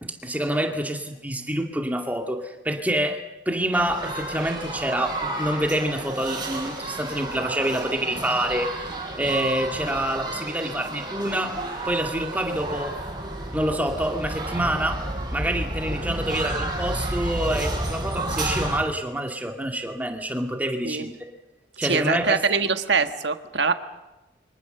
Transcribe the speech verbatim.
secondo me, il processo di sviluppo di una foto, perché prima effettivamente c'era, non vedevi una foto all'istante in cui la facevi, la potevi rifare, eh, c'era la possibilità di farne una, poi la sviluppavi dopo, non lo so, una settimana, magari te ne eri già andato via da quel posto e la foto se usciva male, usciva male, usciva bene, usciva bene, cioè non potevi decidere. Cioè, sì, esatto, te la tenevi lo stesso, tra l'altro.